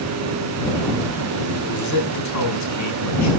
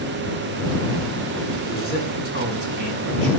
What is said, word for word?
The zip tones page